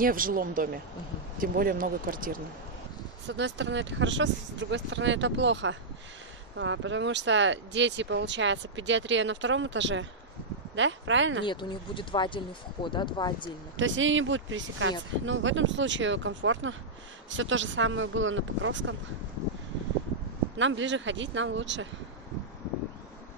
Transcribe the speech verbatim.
Не в жилом доме, тем более многоквартирном. С одной стороны это хорошо, с другой стороны это плохо, потому что дети, получается, педиатрия на втором этаже, да, правильно? Нет, у них будет два отдельных входа, два отдельных. То есть они не будут пересекаться? Нет. Ну, в этом случае комфортно. Все то же самое было на Покровском. Нам ближе ходить, нам лучше.